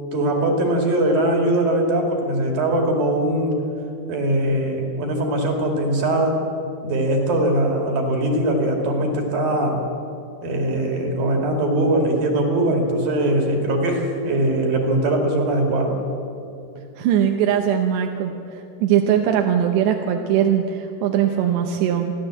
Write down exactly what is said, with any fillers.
tus aportes me han sido de gran ayuda, la verdad, porque necesitaba como un, eh, una información condensada de esto, de la, de la política que actualmente está eh, gobernando Cuba, rigiendo Cuba. Entonces, sí, creo que eh, le pregunté a la persona adecuada. Gracias, Marco. Aquí estoy para cuando quieras cualquier otra información.